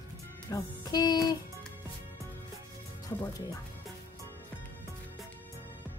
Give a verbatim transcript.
이렇게 접어줘요.